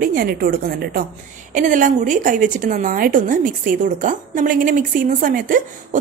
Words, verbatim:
ഞാൻ ഇട്ട് കൊടുക്കുന്നുണ്ട് കേട്ടോ. ഇനി ഇതെല്ലാം കൂടി കൈവച്ചിട്ട് നന്നായിട്ടൊന്ന് മിക്സ് ചെയ്ത് കൊടുക്കുക. നമ്മളിങ്ങനെ മിക്സ് ചെയ്യുന്ന സമയത്ത്